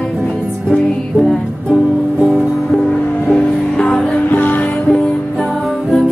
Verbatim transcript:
(no speech)